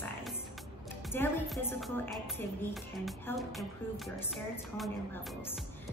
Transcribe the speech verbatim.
exercise. Daily physical activity can help improve your serotonin levels.